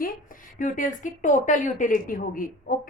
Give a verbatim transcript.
की यूटिल्स की total utility होगी। ओके।